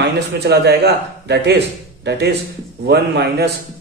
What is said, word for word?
minus में चला जाएगा, that is that is one minus